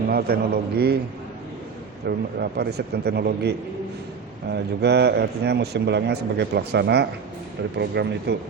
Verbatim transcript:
teknologi, apa riset dan teknologi. Nah, juga artinya Museum Belanga sebagai pelaksana dari program itu.